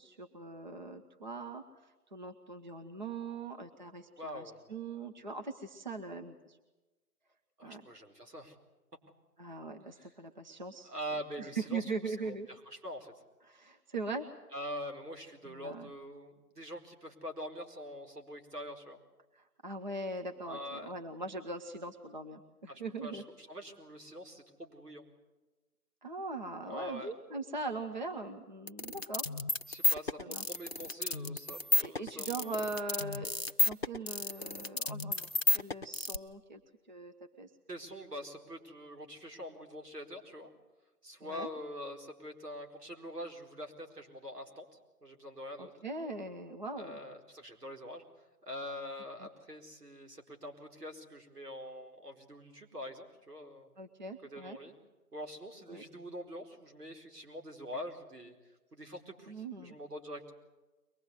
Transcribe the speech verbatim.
sur, heu, toi, ton en ton environnement, heu, ta Waouh! respiration, tu vois? En fait, c'est ça la méditation. Ah, je Ouais. pourrais jamais faire ça. Ah ouais, bah, si tu as pas la patience. Ah, mais le silence, je trouve c'est mon pire cauchemar, en fait. C'est vrai? Ah ouais, mais moi je suis de l'ordre Bah de des gens qui peuvent pas dormir sans sans bruit extérieur, tu vois? ah ouais, d'accord, OK. Ah ouais. Ouais, non, moi j'ai besoin de silence pour dormir. Ah, je peux pas, je trouve en fait, je trouve le silence, c'est trop bruyant. Ah! Ouais, Ah vu ouais. comme ça à l'envers, mmh, d'accord, Je sais pas, ça ça prend trop marche. mes pensées, heu, ça me Et et tu ça dors, me heu, dans quel, heu, environnement? Quel, heu, son, quel truc, heu, t'apaise? Quel son? Bah, ça peut être, heu, quand il fait chaud, un bruit de ventilateur, tu vois? Soit, Ouais. heu, ça peut être un quand il y a de l'orage, j'ouvre la fenêtre et je m'endors instant. J'ai besoin de rien OK, d'autre. waouh! Heu, c'est pour ça que j'adore les orages. Heu, OK. Après c'est ça peut être un podcast que je mets en en vidéo YouTube, par exemple, tu vois, heu, OK, à côté de mon ouais. lit. Ou alors sinon, c'est des Oui. vidéos d'ambiance où je mets effectivement des orages ou des ou des fortes pluies, je Mmh. m'endors direct.